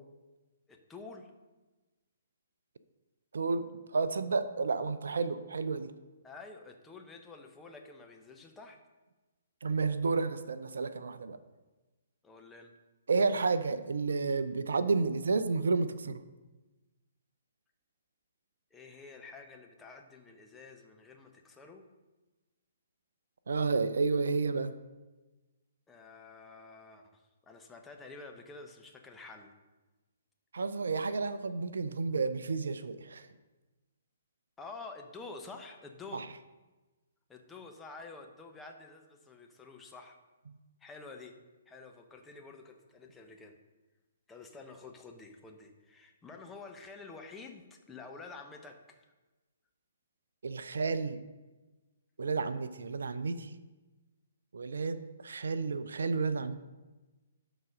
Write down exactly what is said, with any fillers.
الطول. طول، اه تصدق، لا انت حلو، حلوه دي. ايوه الطول بيطول لفوق لكن ما بينزلش لتحت. ماشي دورك، استنى اسالك انا واحده بقى. قول لنا. ايه هي الحاجه اللي بتعدي من الازاز من غير ما تكسره؟ ايه هي الحاجة اللي بتعدي من الازاز من غير ما تكسره؟ اه ايوه، ايه هي بقى؟ آه... انا سمعتها تقريبا قبل كده بس مش فاكر الحل. حاسس هي حاجه لها علاقه، ممكن تكون ب- بالفيزياء شويه. اه الضوء، صح الضوء. صح. الضوء صح، ايوه الضوء بيعدي الازاز بس ما بيكسروش، صح. حلوه دي، حلوه فكرتني برضو كانت اتقالت لي قبل كده. طب استنى، خد خد دي خد دي. من هو الخال الوحيد لاولاد عمتك؟ الخال. ولاد عمتي، ولاد عمتي. ولاد خال، خال ولاد عم.